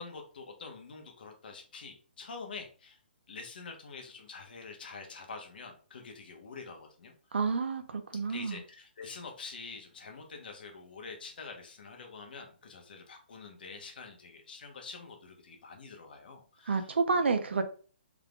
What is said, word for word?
어떤 것도 어떤 운동도 그렇다시피 처음에 레슨을 통해서 좀 자세를 잘 잡아주면 그게 되게 오래 가거든요. 아 근데 그렇구나. 이제 레슨 없이 좀 잘못된 자세로 오래 치다가 레슨을 하려고 하면 그 자세를 바꾸는 데 시간이 되게 시간과 시간과 노력이 되게 많이 들어가요. 아 초반에 그걸